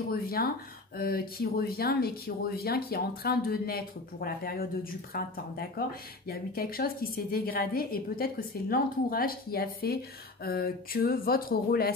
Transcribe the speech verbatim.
revient, euh, qui revient, mais qui revient, qui est en train de naître pour la période du printemps, d'accord? Il y a eu quelque chose qui s'est dégradé et peut-être que c'est l'entourage qui a fait euh, que votre relation